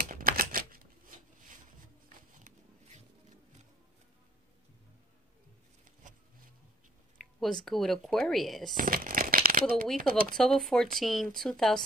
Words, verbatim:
What's good, Aquarius? For the week of October fourteenth, two thousand